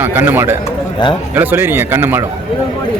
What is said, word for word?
கண்ணு மாடு எவ்வளோ சொல்லிடுறீங்க? கண்ணு மாடும்